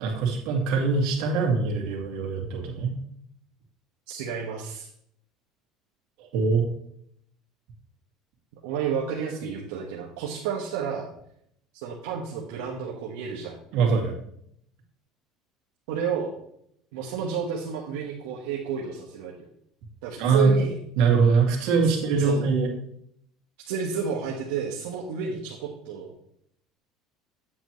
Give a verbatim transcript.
あ、腰パン仮にしたら見える療養用ってことね。違います。ほう。お前に分かりやすく言っただけな。腰パンしたら、そのパンツのブランドがこう見えるじゃん。わかる。それを、もうその状態そのまま上にこう平行移動させるわけよ。だから普通に、なるほどな。普通にしてる状態で。普通にズボン履いてて、その上にちょこっと